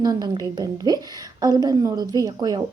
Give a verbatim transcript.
ಇನ್ನೊಂದು ಅಂಗಡಿಗೆ ಬಂದ್ವಿ. ಅಲ್ಲಿ ಬಂದು ನೋಡಿದ್ವಿ ಯಾಕೋ ಯಾವ